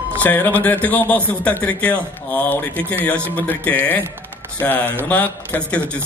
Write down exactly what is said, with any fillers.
자, 여러분들의 뜨거운 박수 부탁드릴게요. 어, 우리 비키니 여신분들께. 자, 음악 계속해서 주세요.